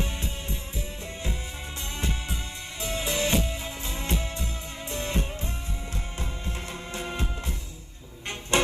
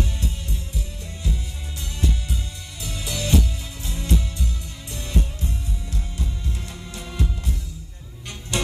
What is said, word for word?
(no speech)